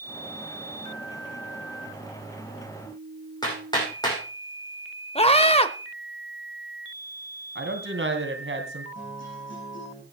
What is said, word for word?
I don't deny that it had some